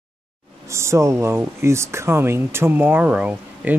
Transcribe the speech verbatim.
Solo is coming tomorrow.